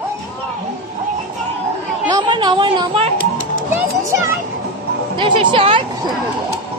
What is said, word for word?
No more, no more, no more. There's a shark. There's a shark?